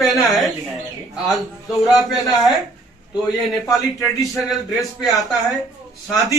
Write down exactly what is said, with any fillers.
पहना है, आज दौरा पहना है तो ये नेपाली ट्रेडिशनल ड्रेस पे आता है। शादी